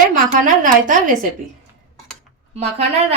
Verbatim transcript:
মাখানার রায়তার recipe. মাখানার